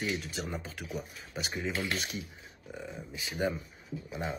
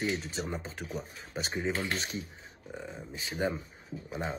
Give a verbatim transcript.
arrêter de dire n'importe quoi. Parce que Lewandowski, euh, messieurs, dames, voilà,